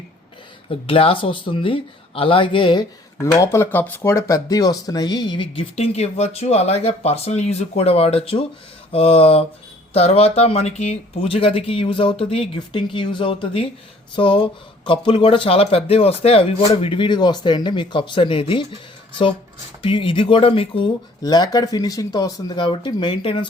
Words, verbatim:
Glass వస్తుంది. అలాగే లోపల కప్స్ కూడా పెద్దవి వస్తున్నాయి. ఇవి గిఫ్టింగ్కి ఇవ్వచ్చు, అలాగే పర్సనల్ యూజ్కి కూడా వాడచ్చు. తర్వాత మనకి పూజ గదికి యూజ్ అవుతుంది, గిఫ్టింగ్కి యూజ్ అవుతుంది. సో కప్పులు కూడా చాలా పెద్దవి వస్తాయి, అవి కూడా విడివిడిగా వస్తాయండి మీ కప్స్ అనేది. సో ఇది కూడా మీకు లాకర్డ్ ఫినిషింగ్తో వస్తుంది కాబట్టి మెయింటెనెన్స్